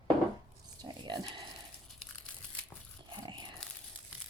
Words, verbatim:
Let's try again. Okay.